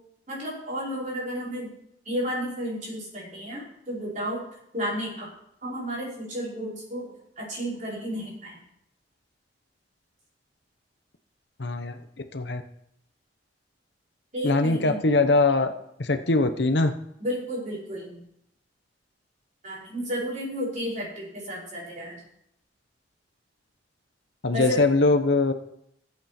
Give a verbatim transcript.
मतलब all over अगर हमें ये वाली फील्ड चूज करनी है तो विदाउट प्लानिंग हम हमारे फ्यूचर गोल्स को अचीव कर ही नहीं पाए। हाँ यार ये तो है, प्लानिंग काफी ज्यादा इफेक्टिव होती है ना। बिल्कुल बिल्कुल, प्लानिंग जरूरी भी होती है इफेक्टिव के साथ साथ यार। अब जैसे अब लोग